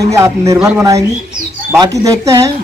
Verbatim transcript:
आत्मनिर्भर बनाएंगी। बाकी देखते हैं